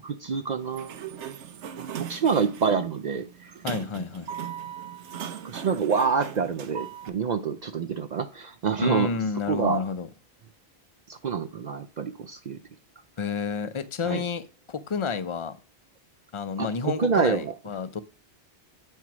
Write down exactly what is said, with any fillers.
普通かな。徳島がいっぱいあるので、はいはいはい。徳島がわーってあるので、日本とちょっと似てるのかな。あの、そこが、そこなのかな、やっぱりこうスケール的な。へえ、ちなみに国内は、あの、まあ、日本国内はど